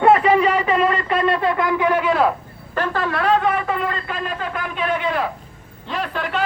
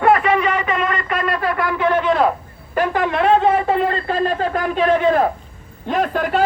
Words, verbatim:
आश्वासन जे आहे ते मोडीत काढण्याचं काम केलं गेलं, त्यांचा लढा जो आहे तो मोडीत काढण्याचं काम केलं गेलं. या सरकार